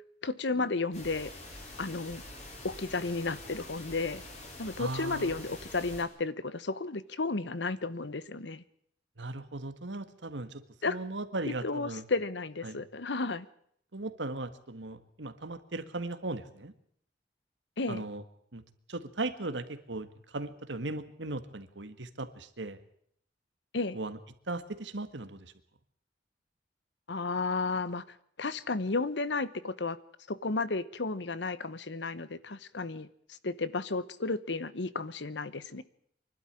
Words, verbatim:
途中まで読んで、あの、置き去りになってる本で、多分途中まで読んであ置き去りになってるってことは、そこまで興味がないと思うんですよね。あ、なるほど。となると多分ちょっとそだのあたりけど、捨が多分てれないんではい。す。はい。と思ったのは、ちょっともう今溜まってる紙の本ですね。ええ、あの、もうちちょっとタイトルだけこう、紙例えばメモメモとかにこうリストアップして、こうあええ。の一旦捨ててしまうっていうのはどうでしょうか？ああ、ま、確かに読んでないってことは、そこまで興味がないかもしれないので、確かに捨てて場所を作るっていうのはいいかもしれないですね。